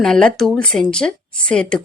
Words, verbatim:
நல்லா தூள் செஞ்சு சேர்த்து